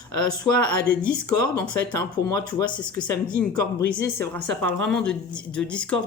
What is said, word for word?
Euh, soit à des discordes en fait, hein. Pour moi tu vois c'est ce que ça me dit, une corde brisée, c'est vrai, ça parle vraiment de, de discorde